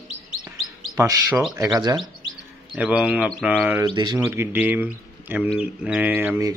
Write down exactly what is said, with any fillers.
পাঁচশো এক হাজার এবং আপনার দেশি মুরগির ডিম এমনি আমি